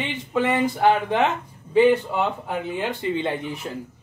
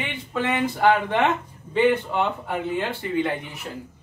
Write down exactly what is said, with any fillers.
These plains are the base of earlier civilization.